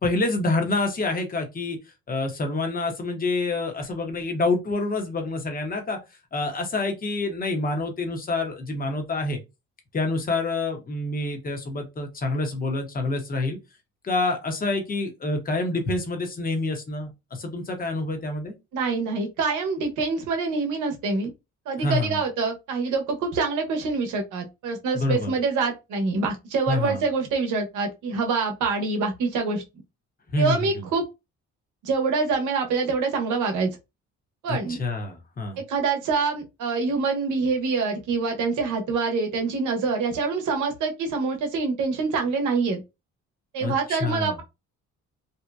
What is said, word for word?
पहिलेच धारणा अशी आहे का, की अ, सर्वांना असं म्हणजे अ, असं बघणं, की डाउटवरूनच बघणं सगळ्यांना का अ, असं आहे, की नाही मानवतेनुसार जी मानवता आहे, त्यानुसार अ, मी त्यासोबत चांगलंच बोलेल, चांगलंच राहील का असं आहे, की अ, कायम डिफेन्समध्येच नेहमी असणं, असं तुमचा काय अनुभव आहे त्यामध्ये? नाही, नाही. कायम डिफेन्समध्ये नेहमी नसते मी. हां, कधी-कधी हां, काय हां. होतं, काही लोकं खूप चांगले क्वेशन विचारतात. पर्सनल बरोबर. स्पेसमध्ये जात नाही. बाकीच्या हां, हां. वरवरच्या गोष्टी विचारतात, की हवा, पाणी, बाकीच्या गोष्टी. हं, तेव्हा हं, हं, मी हं. खूप जेवढं जमेल आपल्याला तेवढं चांगलं वागायचं. पण अच्छा. हां. एखाद्याचा अ, ह्युमन बिहेवियर किंवा त्यांचे हातवारे, त्यांची नजर याच्यावरून समजतं, की समोरच्याचे इंटेन्शन चांगले नाहीयेत. तेव्हा तर अच्छा. मग आपण